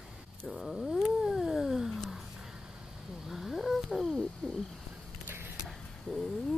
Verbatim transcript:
Oh. Wow. Oh.